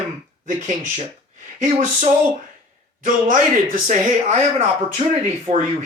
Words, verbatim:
him the kingship. He was so delighted to say, hey, I have an opportunity for you